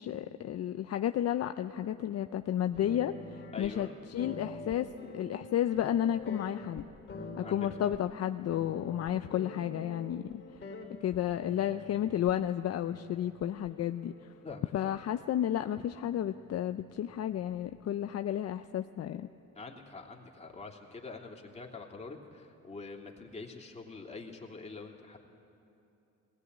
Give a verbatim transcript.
الحاجات اللي هي الحاجات اللي هي بتاعت المادية مش ايوه هتشيل احساس الاحساس بقى ان انا يكون معايا حد، اكون معاك حق. مرتبطة بحد و- ومعايا في كل حاجة يعني كده، اللي هي كلمة الونس بقى والشريك والحاجات دي. لا لا صح، فحاسة ان لا مفيش حاجة بت بتشيل حاجة، يعني كل حاجة ليها احساسها يعني. عندك حق عندك حق، وعشان كده انا بشجعك على قرارك، وما ترجعيش الشغل اي شغل الا وانت